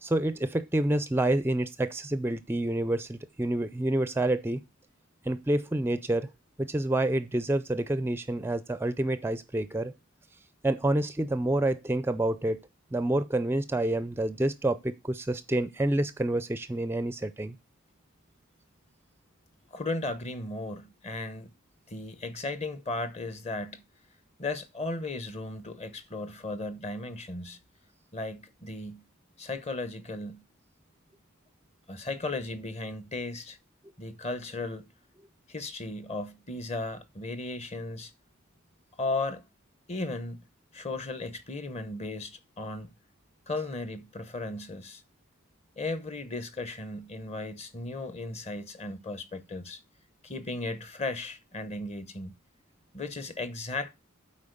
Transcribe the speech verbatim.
So its effectiveness lies in its accessibility, universal, uni- universality, and playful nature, which is why it deserves the recognition as the ultimate icebreaker. And honestly, the more I think about it, the more convinced I am that this topic could sustain endless conversation in any setting. Couldn't agree more. And the exciting part is that there's always room to explore further dimensions like the psychological uh, psychology behind taste, the cultural history of pizza variations, or even social experiment based on culinary preferences. Every discussion invites new insights and perspectives, keeping it fresh and engaging, which is exact